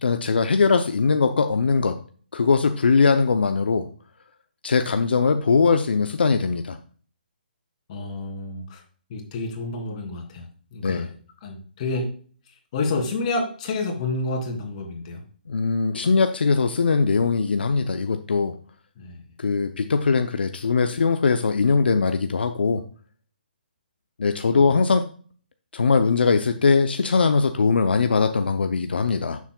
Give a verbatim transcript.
일단은 제가 해결할 수 있는 것과 없는 것, 그것을 분리하는 것만으로 제 감정을 보호할 수 있는 수단이 됩니다. 어 이게 되게 좋은 방법인 것 같아요. 그러니까 네. 약간 되게 어디서 심리학 책에서 본 것 같은 방법인데요. 음 심리학 책에서 쓰는 내용이긴 합니다. 이것도 네. 그 빅터 프랭클의 죽음의 수용소에서 인용된 말이기도 하고 네 저도 항상 정말 문제가 있을 때 실천하면서 도움을 많이 받았던 방법이기도 합니다.